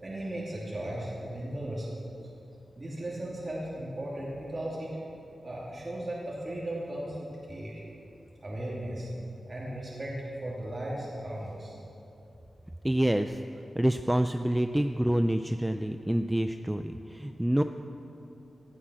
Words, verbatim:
When he makes a choice, Lincoln responds. These lessons help important because it uh, shows that the freedom comes with care, awareness, and respect for the lives around us. Yes, responsibility grow naturally in the story. No